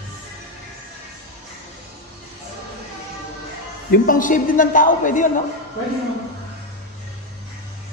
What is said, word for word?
Yung pang shave din ng tao, pwede yun, no? Pwede yun.